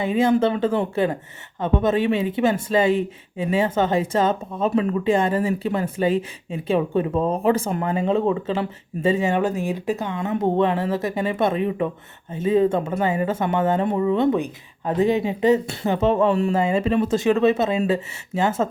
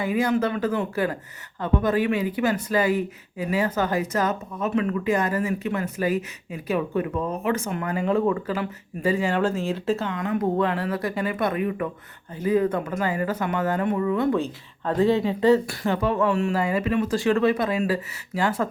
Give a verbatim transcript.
അതിന് അന്തം വിട്ട് നോക്കുകയാണ്. അപ്പോൾ പറയും, എനിക്ക് മനസ്സിലായി, എന്നെ സഹായിച്ച ആ പാവം പെൺകുട്ടി ആരെന്ന് എനിക്ക് മനസ്സിലായി, എനിക്ക് അവൾക്ക് ഒരുപാട് സമ്മാനങ്ങൾ കൊടുക്കണം, എന്തായാലും ഞാൻ അവളെ നേരിട്ട് കാണാൻ പോവുകയാണ് എന്നൊക്കെ ഇങ്ങനെ പറയൂ കേട്ടോ. അതിൽ നമ്മുടെ നയനയുടെ സമാധാനം മുഴുവൻ പോയി. അത് കഴിഞ്ഞിട്ട് അപ്പോൾ നയന പിന്നെ മുത്തശ്ശിയോട് പോയി പറയുന്നുണ്ട്, ഞാൻ